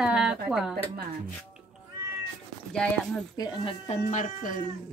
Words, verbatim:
Takwa. Jaya ngagtanmarkan.